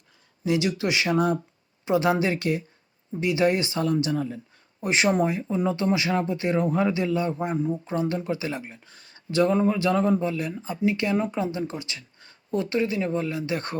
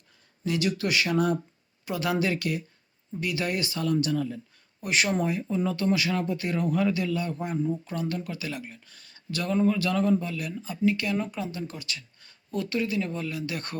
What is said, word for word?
নিযুক্ত সেনা প্রধানদেরকে বিদায়ী সালাম জানালেন। ওই সময় অন্যতম সেনাপতি রওহা রাদিয়াল্লাহু আনহু ক্রন্দন করতে লাগলেন। জনগণ জনগণ বললেন, আপনি কেন ক্রন্দন করছেন? উত্তরে তিনি বললেন, দেখো